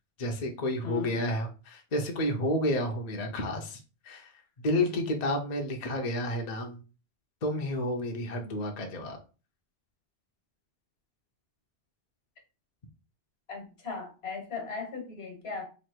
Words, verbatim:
जैसे कोई हो हुँ, गया है जैसे कोई हो गया हो मेरा खास, दिल की किताब में लिखा गया है नाम, तुम ही हो मेरी हर दुआ का जवाब। अच्छा, ऐसा ऐसा भी है क्या?